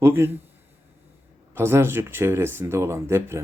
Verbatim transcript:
Bugün Pazarcık çevresinde olan deprem